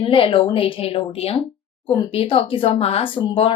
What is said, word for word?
le lo nei thei lo ding kumpi to ki zo ma sumbon